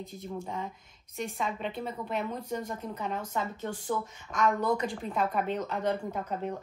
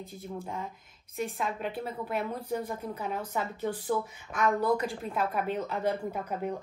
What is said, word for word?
de mudar. Vocês sabem, pra quem me acompanha há muitos anos aqui no canal, sabe que eu sou a louca de pintar o cabelo, adoro pintar o cabelo.